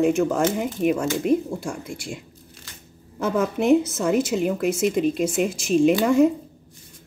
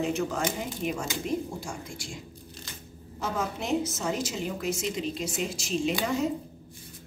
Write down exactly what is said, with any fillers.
वाले जो बाल हैं ये वाले भी उतार दीजिए। अब आपने सारी छलियों को इसी तरीके से छील लेना है।